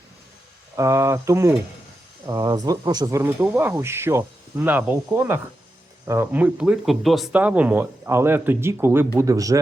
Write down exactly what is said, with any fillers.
А, тому а, зв... прошу звернути увагу, що на балконах а, ми плитку доставимо, але тоді, коли буде вже